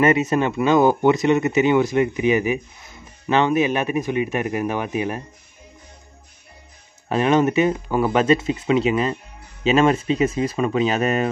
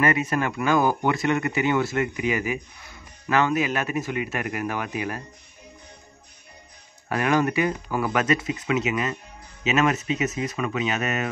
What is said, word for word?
என்ன ரீசன் அப்படின்னா ஒரு சிலருக்கு தெரியும், ஒரு சிலருக்கு தெரியாது. நான் வந்து எல்லாத்துட்டையும் சொல்லிட்டு தான் இருக்கேன் இந்த வார்த்தைகளை. அதனால் வந்துட்டு உங்கள் பட்ஜெட் ஃபிக்ஸ் பண்ணிக்கோங்க. என்ன மாதிரி ஸ்பீக்கர்ஸ் யூஸ் பண்ண போகிறீங்க அதை